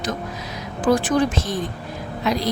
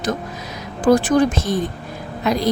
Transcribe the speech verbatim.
প্রচুর ভিড়। আর